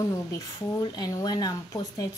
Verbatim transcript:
will be full, and when I'm posted